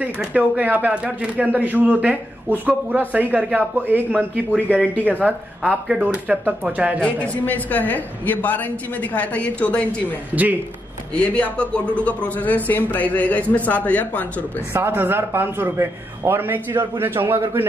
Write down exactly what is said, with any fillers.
इकट्ठे होकर यहाँ पे आते हैं और जिनके अंदर इश्यूज होते हैं उसको पूरा सही करके आपको एक मंथ की पूरी गारंटी के साथ आपके डोर स्टेप तक पहुंचाया जाता है। ये किसी में इसका है, ये बारह इंची में दिखाया था, ये चौदह इंची में जी। ये भी आपका कोड टू टू का प्रोसेस है, सेम प्राइस रहेगा इसमें सात हजार पाँच सौ रूपये सात हजार पाँच सौ रूपये। और मैं एक चीज और पूछना चाहूंगा, अगर कोई